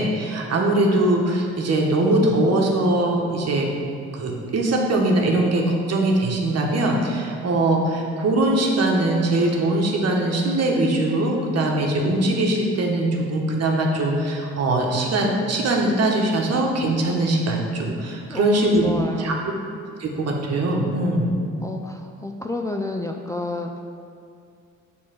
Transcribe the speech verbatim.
아무래도 이제 너무 더워서 이제 그 일사병이나 이런 게 걱정이 되신다면 어 고런 시간은 제일 더운 시간은 실내 위주로 그다음에 이제 움직이실 때는 조금 그나마 좀 어 시간 시간을 따지셔서 괜찮은 시간 좀 그런 어 식으로 좋아요. 잡으면 될 것 같아요. 음. 어 어 그러면은 약간